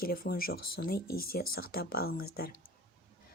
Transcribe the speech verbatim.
телефон жоқ, соны есте сақтап алыңыздар.